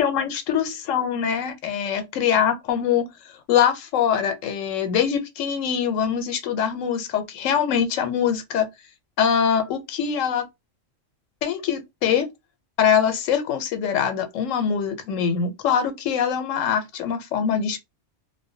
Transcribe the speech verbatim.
ter uma instrução, né, eh, criar como lá fora, eh, desde pequenininho, vamos estudar música, o que realmente a música, hã, o que ela tem que ter para ela ser considerada uma música mesmo. Claro que ela é uma arte, é uma forma de